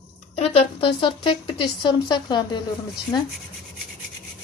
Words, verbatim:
Evet arkadaşlar, tek bir diş sarımsak rendeliyorum içine.